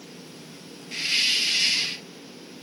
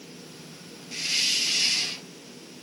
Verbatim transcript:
(no speech)